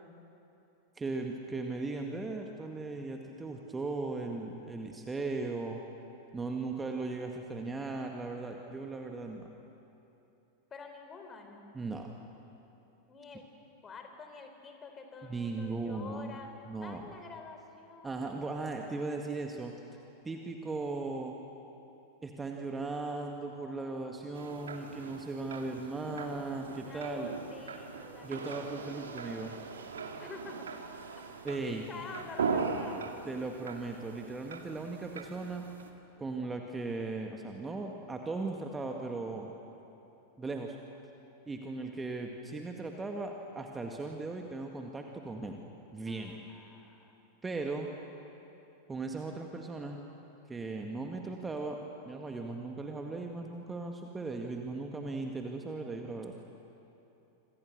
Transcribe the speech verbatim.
que, que me digan, Bertale, ¿y a ti te gustó el, el liceo? No, nunca lo llegaste a extrañar, la verdad. Yo, la verdad, no. Pero ningún año, No, ni el cuarto ni el quinto que todo el mundo ninguno, llora. Ay, la no. Ajá, bu- graduación. ajá, te iba a decir eso. Típico, están llorando por la graduación y que no se van a ver más, ¿qué Ay, tal? horrible. Yo estaba full feliz porque me iba. Ey, Fea onda, la verdad. te lo prometo, literalmente la única persona con la que, o sea, no a todos nos trataba, pero de lejos. Y con el que sí me trataba, hasta el sol de hoy tengo contacto con él. Bien. Mm, Pero con esas otras personas que no me trataba, mi hermano, yo más nunca les hablé y más nunca supe de ellos y más nunca me interesó saber de ellos, la verdad.